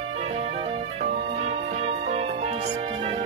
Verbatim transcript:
(no speech)